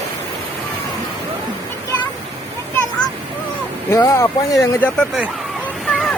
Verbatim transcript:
Ya, apanya yang ngejar teteh?